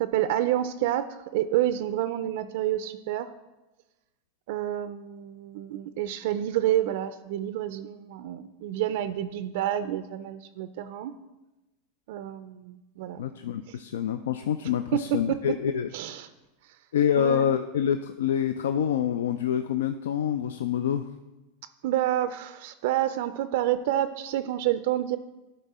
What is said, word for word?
Ça s'appelle Alliance quatre et eux, ils ont vraiment des matériaux super. Euh, et je fais livrer, voilà, c'est des livraisons. euh, ils viennent avec des big bags et ils les amènent sur le terrain. Euh, voilà. Là, tu m'impressionnes, hein. Franchement, tu m'impressionnes. Et, et- et, Ouais. euh, et le tr- les travaux vont, vont durer combien de temps, grosso modo? Bah, pff, je sais pas, c'est un peu par étapes. Tu sais, quand j'ai le temps d'y